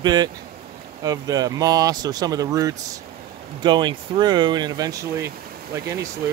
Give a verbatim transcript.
bit of the moss or some of the roots going through, and then eventually, like any sluice,